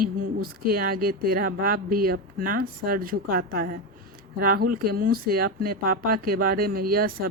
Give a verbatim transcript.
हूँ उसके आगे तेरा बाप भी अपना सर झुकाता है। राहुल के मुंह से अपने पापा के बारे में यह सब